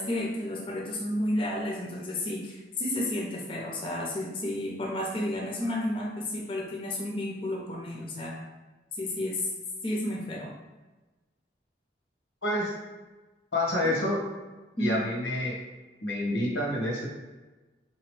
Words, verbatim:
que los perritos son muy leales, entonces sí, sí se siente feo, o sea, sí, sí, por más que digan es un animal, pues sí, pero tienes un vínculo con él, o sea, sí, sí es, sí es muy feo. Pues pasa eso y a mí me, me invitan en ese